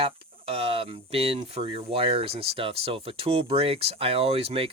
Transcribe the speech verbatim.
um, bin for your wires and stuff. So if a tool breaks, I always make